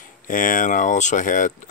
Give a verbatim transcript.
And I also had